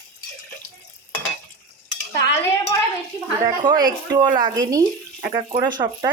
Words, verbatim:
দেখো একটুও লাগেনি, এক এক করে সবটাই